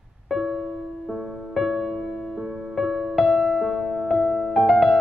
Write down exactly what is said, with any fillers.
(no speech)